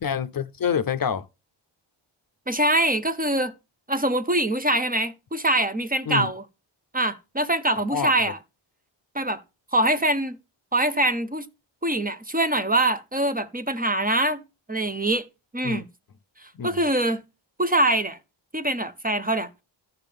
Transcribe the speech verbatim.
แฟนเชื่อหรือแฟนเก่าไม่ใช่ก็คืออ่ะสมมติผู้หญิงผู้ชายใช่ไหมผู้ชายอ่ะมีแฟนเก่าอืมอ่ะแล้วแฟนเก่าของอ๋อผู้ชายอ่ะไปแบบขอให้แฟนขอให้แฟนผู้ผู้หญิงเนี่ยช่วยหน่อยว่าเออแบบมีปัญหานะอะไรอย่างนี้อืมอืมอืมก็คือผู้ชายเนี่ยที่เป็นแบบแฟนเขาเนี่ย